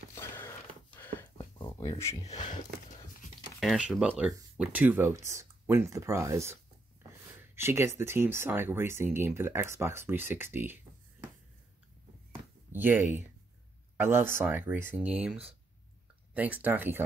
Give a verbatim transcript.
Oh, where is she? Ashton Butler, with two votes, wins the prize. She gets the Team Sonic racing game for the Xbox three sixty. Yay. I love Sonic racing games. Thanks, Donkey Kong.